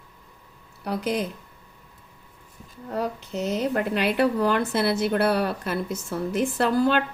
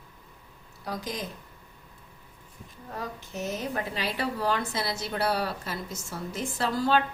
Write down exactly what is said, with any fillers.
Okay okay but knight of wands energy కూడా కనిపిస్తుంది. Somewhat